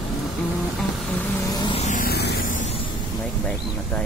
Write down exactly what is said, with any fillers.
Baik-baik muna tayo.